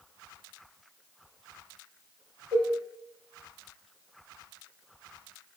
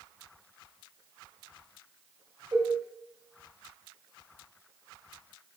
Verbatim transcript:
(no speech)